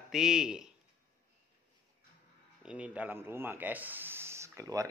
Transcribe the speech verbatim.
Ini dalam rumah guys, keluar